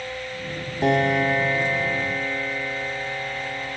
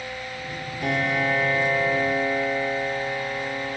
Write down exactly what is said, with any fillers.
(no speech)